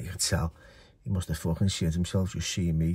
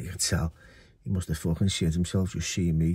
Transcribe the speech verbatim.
You can tell he must have fucking shit himself just seeing me